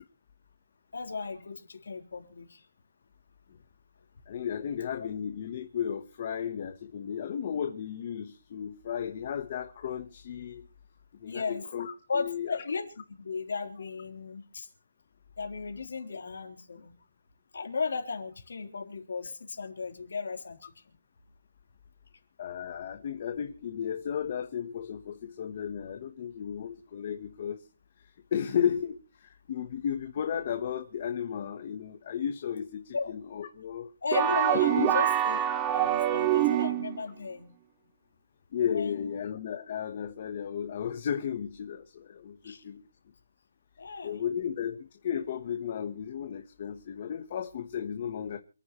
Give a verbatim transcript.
That's why I go to Chicken Republic. I think I think they have a unique way of frying their chicken. They, I don't know what they use to fry it. It has that crunchy. It has a Yes, but crunchy. lately they have been they have been reducing their hands. So I remember that time when Chicken Republic was six hundred, you get rice and chicken. Uh, I think I think if they sell that same portion for six hundred naira, I don't think he will want to collect because he will be he will be bothered about the animal. You know, are you sure it's a chicken or or- Um, just the price. Like I think I remember then yeah yeah when yeah. I, under, I understand. I was I was joking with you. That's why I was joking with you. Yeah, yeah, but I think that the Chicken Republic now is even expensive. I think fast food service is no longer.